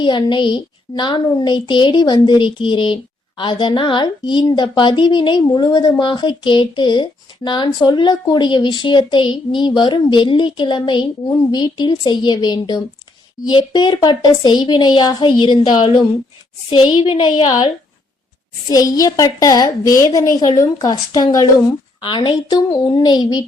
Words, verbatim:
அன்னை, நான் உன்னை தேடி வந்திருக்கிறேன். அதனால் இந்த பதிவினை முழுவதுமாக கேட்டு நான் சொல்லக்கூடிய விஷயத்தை நீ வரும் வெள்ளிக்கிழமை உன் வீட்டில் செய்ய வேண்டும். எப்பேற்பட்ட செய்வினையாக இருந்தாலும் செய்வினையால் செய்யப்பட்ட வேதனைகளும் கஷ்டங்களும் அனைத்தும் உன்னை விட்டு